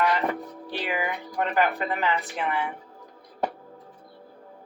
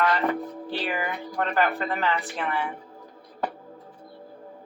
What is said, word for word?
Here, what about for the masculine?